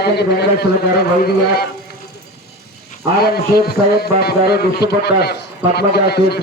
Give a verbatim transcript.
RM Sheikh Syed బాబు గారు distributor Padmaja